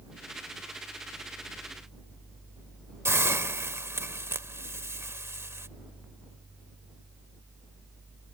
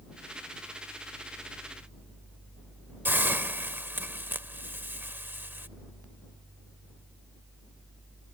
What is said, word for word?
(no speech)